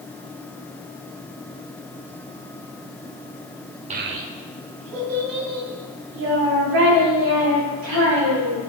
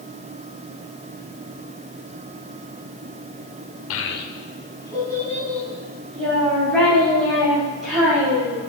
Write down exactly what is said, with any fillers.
You're running out of time.